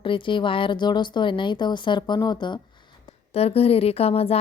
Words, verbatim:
बॅटरीची wire जोडोस्तोवर नाही तर सरपण होतं. तर घरी रिकामा जा